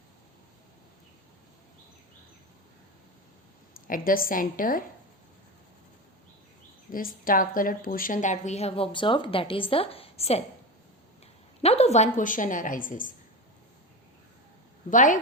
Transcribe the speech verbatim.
At the center, this dark colored portion that we have observed, that is the cell. Now the one question arises. Why